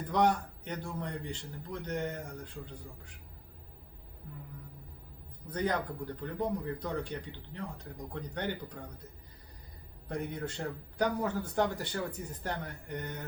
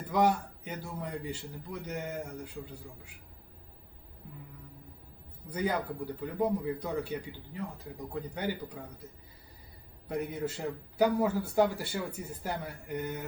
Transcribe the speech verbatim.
Два, я думаю, більше не буде, але що вже зробиш. Заявка буде по-любому, вівторок я піду до нього, треба балконні двері поправити. Перевірю ще. Там можна доставити ще оці системи